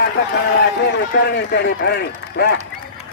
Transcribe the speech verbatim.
करणी धरणी वा